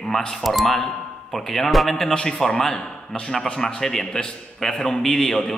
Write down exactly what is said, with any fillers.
más formal, porque yo normalmente no soy formal, no soy una persona seria, entonces voy a hacer un vídeo de